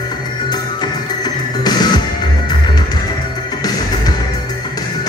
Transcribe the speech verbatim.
(no speech)